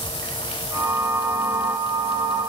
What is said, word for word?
(no speech)